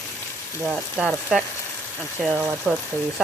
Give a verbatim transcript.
let that effect until I put the